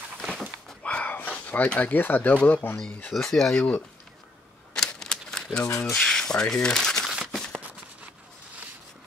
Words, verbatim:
Wow. So I, I guess I double up on these. So let's see how you look. Double right here.